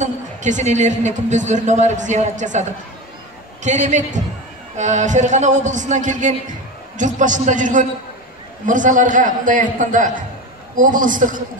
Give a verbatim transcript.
кесенелерine күмбөздөрүнө барып зиярат жасадык. Керемет Фергана облусунан келген журт башында жүргөн мырзаларга мындай айтканда облустук